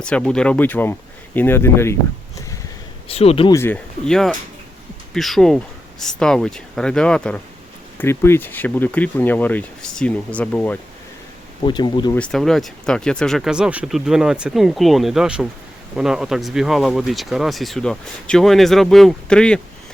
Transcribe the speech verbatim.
Це буде робити вам і не один рік. Все, друзі, я пішов ставити радіатор, кріпити, ще буду кріплення варити, в стіну забивати. Потім буду виставляти. Так, я це вже казав, що тут дванадцять, ну уклони, да, щоб вона отак збігала водичка, раз і сюди. Чого я не зробив три?